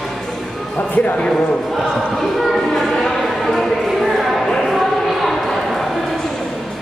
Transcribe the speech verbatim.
Let's get out of your room.